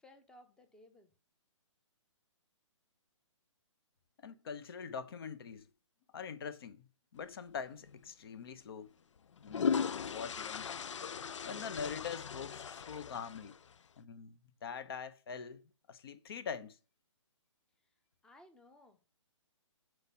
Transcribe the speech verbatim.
felt off the table. And cultural documentaries are interesting, but sometimes extremely slow. Movies watch once, when the narrator spoke so calmly. I mean, that I fell asleep three times. I know.